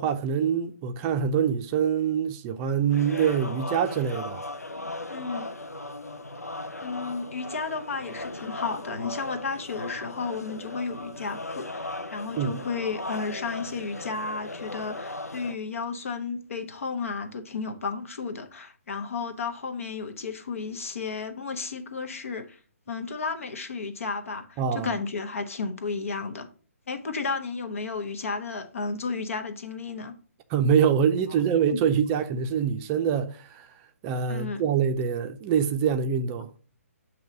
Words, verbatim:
话，可能我看很多女生喜欢练瑜伽之类的。嗯。嗯，瑜伽的话也是挺好的。你像我大学的时候，我们就会有瑜伽课，然后就嗯，会呃上一些瑜伽啊，觉得对于腰酸背痛啊都挺有帮助的。然后到后面有接触一些墨西哥式，嗯，就拉美式瑜伽吧，就感啊，觉还挺不一样的。哎，不知道您有没有瑜伽的，嗯，做瑜伽的经历呢？没有，我一直认为做瑜伽可能是女生的，呃，这嗯。样类的类似这样的运动。